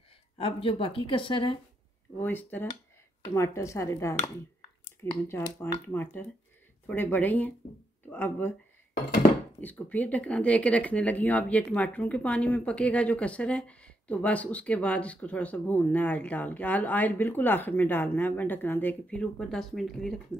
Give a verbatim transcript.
अब जो बाकी कसर है वो इस तरह टमाटर सारे डाल दें, तकरीबन चार पांच टमाटर, थोड़े बड़े ही हैं। तो अब इसको फिर ढकना दे के रखने लगी हूँ। अब ये टमाटरों के पानी में पकेगा जो कसर है, तो बस उसके बाद इसको थोड़ा सा भूनना है ऑयल डाल के। ऑयल बिल्कुल आखिर में डालना है। मैं ढकना दे के फिर ऊपर दस मिनट के लिए रखना।